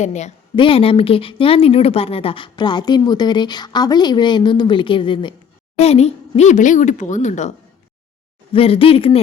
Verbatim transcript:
തന്നെയാണ്. ദേ അനാമികെ, ഞാൻ നിന്നോട് പറഞ്ഞതാ പ്രായത്തിന് മൂത്തവരെ അവളെ ഇവിടെ എന്നൊന്നും വിളിക്കരുതെന്ന്. ഏ അനി, നീ ഇവളെയും കൂട്ടി പോകുന്നുണ്ടോ? വെറുതെ ഇരിക്കുന്ന